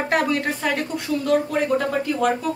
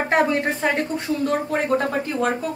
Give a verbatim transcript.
এবং এটার সাইডে খুব সুন্দর করে গোটাপাটি ওয়ার্কও